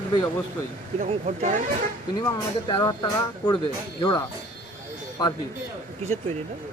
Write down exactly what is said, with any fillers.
অবশ্যই। কীরকম খরচা হয়? মিনিমাম আমাদের তেরো হাজার টাকা পড়বে জোড়া পার পিস। কিসের তৈরি এটা?